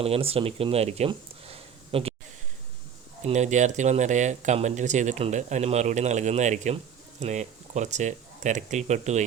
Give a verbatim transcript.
നൽകാൻ ശ്രമിക്കുന്നതായിരിക്കും. ഓക്കെ, പിന്നെ വിദ്യാർത്ഥികൾ നിറയെ കമൻറ്റുകൾ ചെയ്തിട്ടുണ്ട്, അതിന് മറുപടി നൽകുന്നതായിരിക്കും. അങ്ങനെ കുറച്ച് തിരക്കിൽ പെട്ടുപോയി.